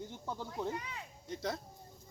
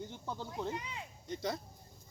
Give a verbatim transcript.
বীজ উৎপাদন করে এটা